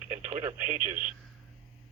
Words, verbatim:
and Twitter pages